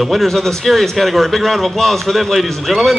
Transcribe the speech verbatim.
The winners of the scariest category. Big round of applause for them, ladies and gentlemen.